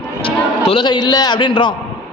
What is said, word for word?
தொழுகை இல்லை அப்படின்றோம்.